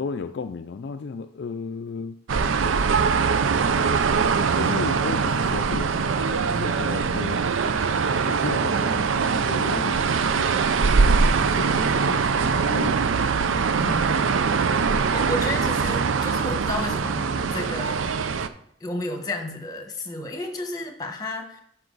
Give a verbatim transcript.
多人有共鸣哦。那我就想说，呃，我觉得其实就是我不知道为什么这个我们有这样子的思维，因为就是把它